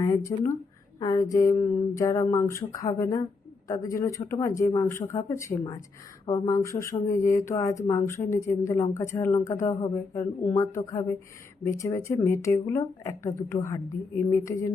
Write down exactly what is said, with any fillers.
মায়ের জন্য, আর যে যারা মাংস খাবে না তাদের জন্য ছোটো মাছ, যে মাংস খাবে সেই মাছ। আবার মাংসর সঙ্গে যেহেতু আজ মাংস এনেছে, এমনিতে লঙ্কা ছাড়া লঙ্কা দেওয়া হবে, কারণ উমা তো খাবে বেছে বেছে মেটেগুলো, একটা দুটো হাড্ডি, এই মেটে জন্য